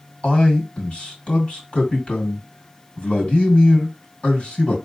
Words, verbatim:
I am Stabs Kapitan Vladimir Arsibat.